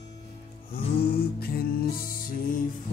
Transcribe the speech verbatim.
Who can save